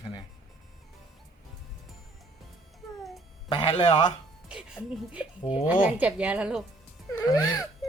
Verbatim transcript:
คะแนนแปดเลยเหรอโอ้อันนั้นเจ็บแย่แล้วลูก